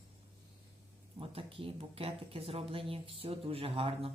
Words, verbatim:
Отакі букетики зроблені, все дуже гарно.